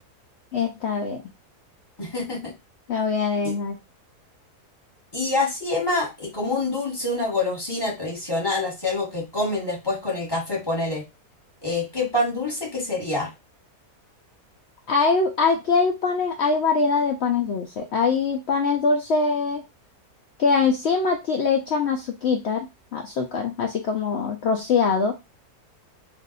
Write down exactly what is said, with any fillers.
Está bien. La voy a dejar. Y así, Emma, y como un dulce, una golosina tradicional, así algo que comen después con el café, ponele. Eh, ¿qué pan dulce qué sería? Hay, aquí hay panes, hay variedad de panes dulces. Hay panes dulces que encima ti- le echan azuquita, azúcar, así como rociado.